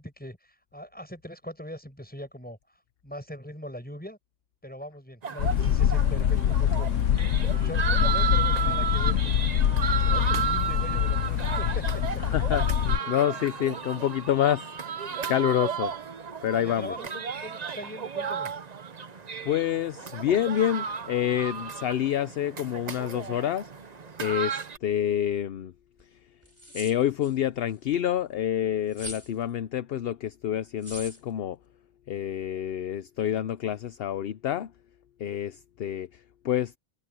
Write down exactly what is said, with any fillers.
Fíjate que a- hace tres, cuatro días empezó ya como más en ritmo la lluvia, pero vamos bien. Solamente sí se siente de repente un poco como chorro de calor, pero bueno, nada que ver con otro lindo y bello Veracruz. No, sí, sí, está un poquito más caluroso, pero ahí vamos. ¿Cómo te está yendo? Cuéntame. Pues bien, bien. Eh, salí hace como unas dos horas. Este, eh, hoy fue un día tranquilo. Eh, relativamente, pues lo que estuve haciendo es como eh, estoy dando clases ahorita. Este, pues